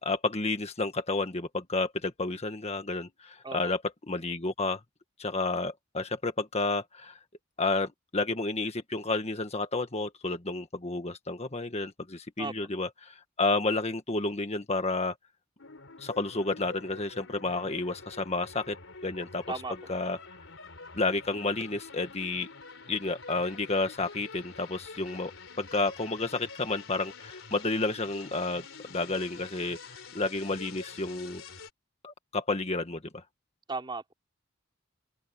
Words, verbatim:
ah, paglinis ng katawan 'di ba, pagka pinagpawisan ka gano'n, ah, Oo. dapat maligo ka. Tsaka, ah, siyempre pagka, ah, lagi mong iniisip yung kalinisan sa katawan mo tulad nung paghuhugas ng kamay ganyan, pagsisipilyo Opo. 'di ba, ah, malaking tulong din 'yun para sa kalusugan natin kasi siyempre makakaiwas ka sa mga sakit ganyan. Tapos Tama po. pagka lagi kang malinis, eh, di 'yun nga, ah, hindi ka sakitin tapos yung ma pagka kung magkasakit ka man parang madali lang siyang, ah, gagaling kasi laging malinis yung kapaligiran mo 'di ba? Tama po.